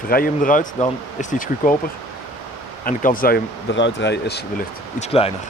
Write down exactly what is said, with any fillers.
Rij je hem eruit, dan is hij iets goedkoper. En de kans dat je hem eruit rijdt is wellicht iets kleiner.